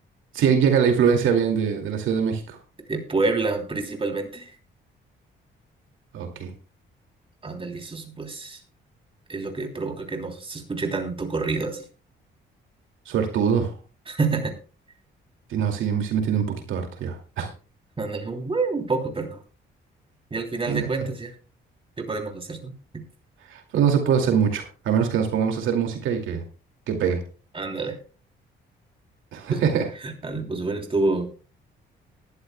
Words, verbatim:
Sí, llega la influencia bien de, de la Ciudad de México. De Puebla principalmente. Ok. Ándale, eso es, pues es lo que provoca que no se escuche tanto corrido así. Suertudo. Sí, no, sí, a mí sí me tiene un poquito harto ya. Ándale, un, bueno, un poco, pero no. Y al final Sí, de no, cuentas ya, ¿qué podemos hacer, no? pues no se puede hacer mucho, a menos que nos pongamos a hacer música y que, que pegue. Ándale. Ándale, pues bueno, estuvo.